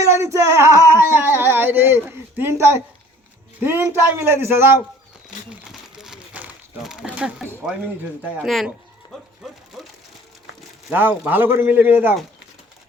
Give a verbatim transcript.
মিলে দিচ্ছে রে তিনটায় তিনটায় মিলে দিছে যাও কয় মিনিট হয়েছে তাই যাও ভালো করে মিলে মিলে দাও